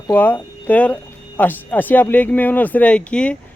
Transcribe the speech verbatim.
तर अश अशी आपली एकमेव नर्सरी आहे की